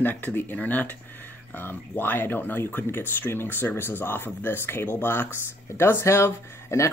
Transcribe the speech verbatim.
connect to the internet. Um, why, I don't know. You couldn't get streaming services off of this cable box. It does have an